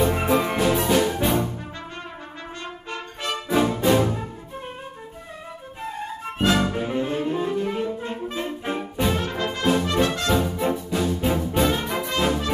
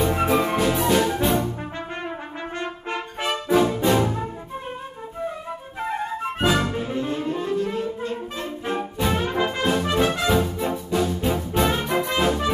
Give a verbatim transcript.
(no speech)